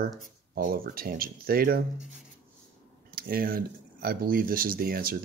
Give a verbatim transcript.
all over tangent theta. And I believe this is the answer.